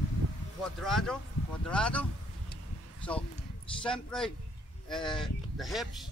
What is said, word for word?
quadrado, quadrado. So sempre uh, the hips